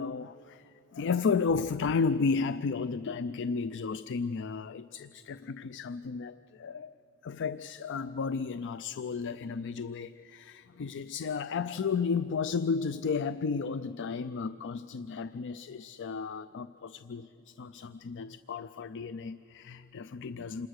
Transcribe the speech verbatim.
The effort of trying to be happy all the time can be exhausting. Uh, it's, it's definitely something that uh, affects our body and our soul in a major way, because it's uh, absolutely impossible to stay happy all the time. Uh, constant happiness is uh, not possible. It's not something that's part of our D N A. Definitely doesn't